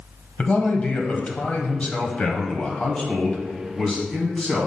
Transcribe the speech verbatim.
But that idea of tying himself down to a household was in itself